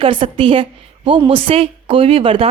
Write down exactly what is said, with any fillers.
कर सकती है। वो मुझसे कोई भी वरदान